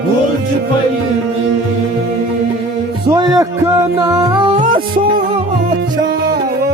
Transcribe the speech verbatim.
Burcu payını Soyakına soğuk